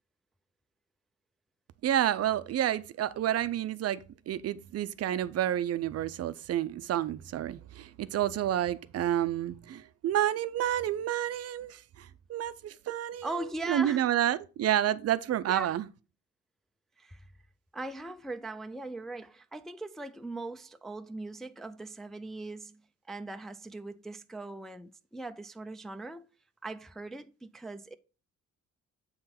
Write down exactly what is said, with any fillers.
Yeah, well, yeah, it's uh, what I mean is like it, it's this kind of very universal sing, song. Sorry, it's also like um, money, money, money must be funny. Oh Don't you yeah, know that? Yeah, that that's from yeah. ABBA. I have heard that one. Yeah, you're right. I think it's like most old music of the seventies and that has to do with disco and yeah, this sort of genre. I've heard it because